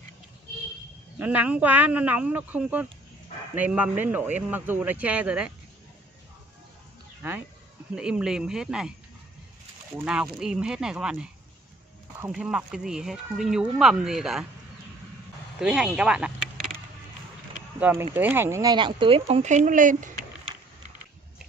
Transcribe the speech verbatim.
Nó nắng quá, nó nóng, nó không có này mầm lên nổi, mặc dù là che rồi đấy. Đấy, nó im lìm hết này. Củ nào cũng im hết này các bạn này. Không thấy mọc cái gì hết, không thấy nhú mầm gì cả. Tưới hành các bạn ạ. Rồi mình tưới hành ngày nào cũng tưới, không thấy nó lên.